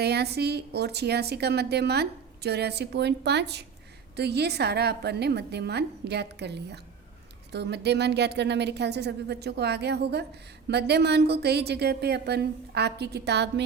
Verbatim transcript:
बयासी और छियासी का मध्यमान चौरासी पॉइंट पाँच। तो ये सारा अपन ने मध्यमान ज्ञात कर लिया। तो मध्यमान ज्ञात करना मेरे ख्याल से सभी बच्चों को आ गया होगा। मध्यमान को कई जगह पे अपन आपकी किताब में